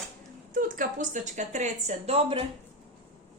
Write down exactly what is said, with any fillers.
Тут капусточка треться добре.